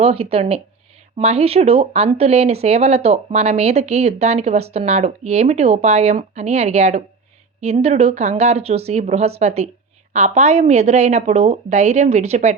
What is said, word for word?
పురోహితుణ్ణి. మహిషుడు అంతులేని సేవలతో మన మీదకి యుద్ధానికి వస్తున్నాడు, ఏమిటి ఉపాయం అని అడిగాడు. ఇంద్రుడు కంగారు చూసి బృహస్పతి, అపాయం ఎదురైనప్పుడు ధైర్యం విడిచిపెట్ట